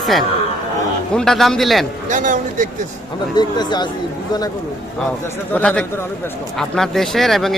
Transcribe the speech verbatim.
কোনটা দাম দিলেন? আপনার দেশের এবং